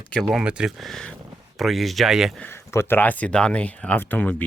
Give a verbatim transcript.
кілометрів проїжджає по трасі даний автомобіль.